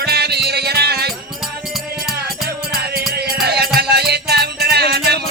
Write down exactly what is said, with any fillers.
వీరయ్యరా అయ్య తల్ల ఎట్లా ఉంటారా